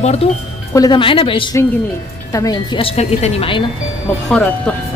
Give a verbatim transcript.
برضو كل ده معانا ب عشرين جنيه. تمام. في اشكال ايه تاني معانا؟ مبخره تحفه.